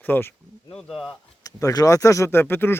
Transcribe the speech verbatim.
Саш? Ну да. Так що, а це що те, петрушка?